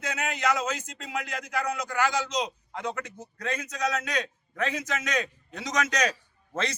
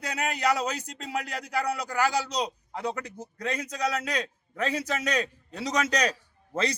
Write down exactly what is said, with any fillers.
అయితేనే ఇవాళ వైసీపీ మళ్ళీ అధికారంలోకి రాగలదు. అదొకటి గ్రహించగలండి, గ్రహించండి. ఎందుకంటే వైసీపీ